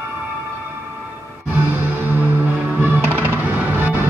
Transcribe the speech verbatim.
(no speech)